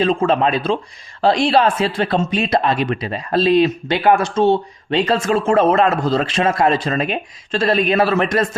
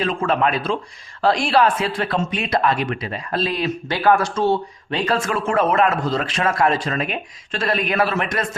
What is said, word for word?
ಕೂಡ ಮಾಡಿದ್ರು. ಈಗ ಆ ಸೇತುವೆ ಕಂಪ್ಲೀಟ್ ಆಗಿಬಿಟ್ಟಿದೆ. ಅಲ್ಲಿ ಬೇಕಾದಷ್ಟು ವೆಹಿಕಲ್ಸ್ಗಳು ಕೂಡ ಓಡಾಡಬಹುದು ರಕ್ಷಣಾ ಕಾರ್ಯಾಚರಣೆಗೆ. ಜೊತೆಗೆ ಅಲ್ಲಿಗೆ ಏನಾದರೂ ಮೆಟೀರಿಯಲ್ಸ್